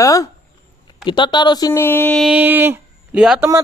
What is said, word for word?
Kita taruh sini. Lihat teman.